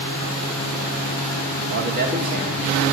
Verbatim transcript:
Or the Desert Sand.